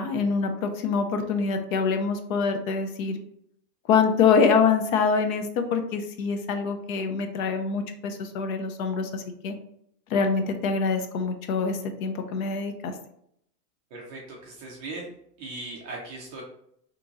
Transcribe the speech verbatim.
en una próxima oportunidad que hablemos, poderte decir cuánto he avanzado en esto, porque sí es algo que me trae mucho peso sobre los hombros, así que realmente te agradezco mucho este tiempo que me dedicaste. Perfecto, que estés bien y aquí estoy.